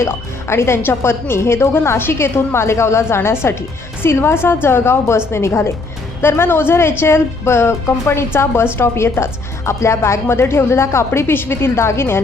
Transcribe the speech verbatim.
आणि त्यांच्या पत्नी हे दोघं नाशिक येथून मालेगावला जाण्यासाठी सिल्व्हासा जळगाव बसने निघाले। दरम्यान ओझर एच एल कंपनीचा बस स्टॉप येताच आपल्या बॅगमध्ये ठेवलेल्या कापडी पिशवीतील दागिने